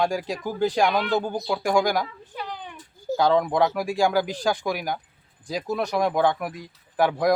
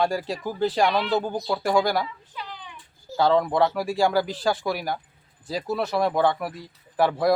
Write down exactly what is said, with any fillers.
আমাদেরকে খুব বেশি আনন্দ উপভোগ করতে হবে না, কারণ বরাক নদীকে আমরা বিশ্বাস করি না। যে কোনো সময় বরাক নদী তার ভয়